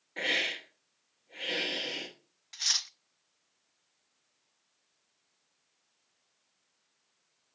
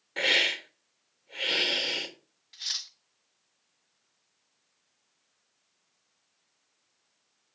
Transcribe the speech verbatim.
(no speech)